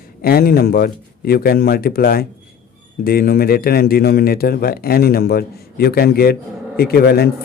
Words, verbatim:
any number, you can multiply the numerator and denominator by any number, you can get equivalent